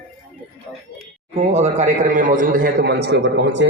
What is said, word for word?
को अगर कार्यक्रम में मौजूद हैं तो मंच के ऊपर पहुंचे।